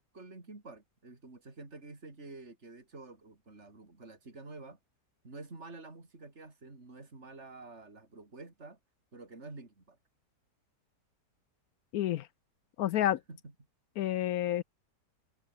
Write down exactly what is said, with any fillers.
con Linkin Park. He visto mucha gente que dice que, que de hecho con la, gru- con la chica nueva no es mala la música que hacen, no es mala la propuesta, pero que no es Linkin Park. Y, o sea, eh,